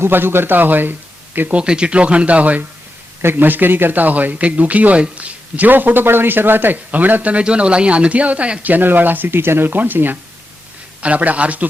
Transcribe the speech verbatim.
પાછું કરતા હોય કે કોકને ચીટલો ખણતા હોય, કંઈક મશ્કરી કરતા હોય, કંઈક દુઃખી હોય, જેવો ફોટો પાડવાની શરૂઆત થાય, હમણાં તમે જો ને ઓલા અહીંયા નથી આવતા ચેનલ વાળા, સિટી ચેનલ કોણ છે અહીંયા, અને આપણે આર્સ ટુ